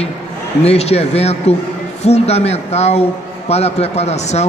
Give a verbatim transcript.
neste evento fundamental para a preparação